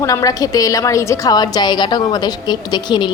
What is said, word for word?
এখন আমরা খেতে এলাম আর এই যে খাওয়ার জায়গাটা তোমাদেরকে একটু দেখিয়ে নিলাম।